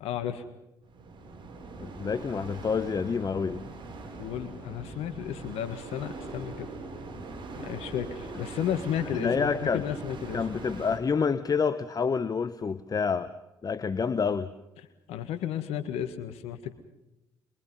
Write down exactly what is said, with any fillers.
اه عارفها. باكي ما حضرتهاش، دي قديمة أوي. بقول انا سمعت الاسم ده، بس انا استنى كده، أنا مش فاكر، بس انا سمعت اللي الاسم، هي فاكر ان كانت انا سمعت الاسم. كانت بتبقى هيومن كده وبتتحول لولف وبتاع. لا كانت جامدة أوي. انا فاكر ان انا سمعت الاسم بس ما افتكر.